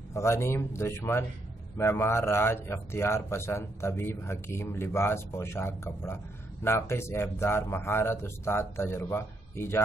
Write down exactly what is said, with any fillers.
गनीम दुश्मन, मेमार राज, इख्तियार पसंद, तबीब हकीम, लिबास पोशाक कपड़ा, नाकिस ऐबदार, महारत उस्ताद तजुर्बा, ईजाद